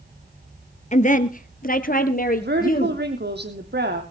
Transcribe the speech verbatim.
And then then I tried to marry Vertical you. wrinkles in the brow